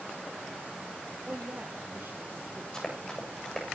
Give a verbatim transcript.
Oh, yeah.